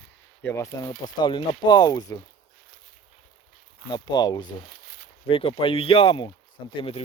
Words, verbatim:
Я вас, наверное, поставлю на паузу. На паузу. Викопаю яму сантиметрів